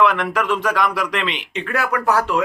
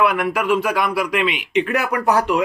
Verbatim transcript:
नंतर तुमचं काम करते मी. इकडे आपण पाहतोय